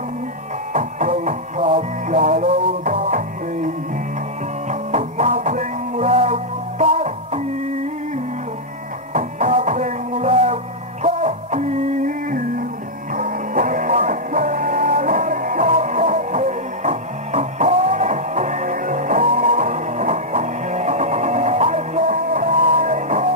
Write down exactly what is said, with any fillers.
Close dark shadows on me. Nothing left but fear. Nothing left but fear. When my planet got my face, all I feel. I said I